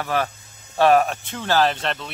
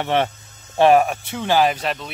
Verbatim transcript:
have a, uh, a two knives, I believe.